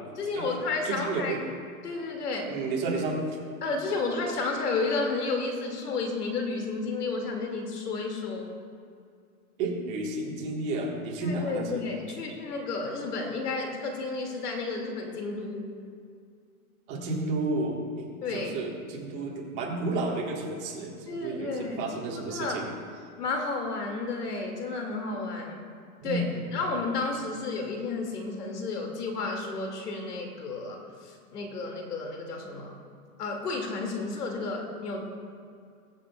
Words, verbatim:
最近我突然想起来，对对对，嗯，你说你说，呃，最近我突然想起来有一个很有意思，就是我以前一个旅行经历，我想跟你说一说。诶，旅行经历啊，你去对哪那次？对对，去去那个日本，应该这个经历是在那个日本京都。啊，京都，诶，是不对，是京都蛮古老的一个城市？对对是是发对，生了什么事情？真的蛮好玩的嘞，真的很好玩。对，然后我们当时是有一天的行程是有计划说去那个那个那个那个叫什么？呃，贵船神社，这个你有